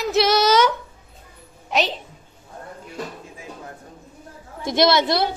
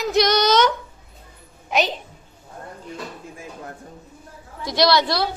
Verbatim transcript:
अंजू आई तुझे वाजू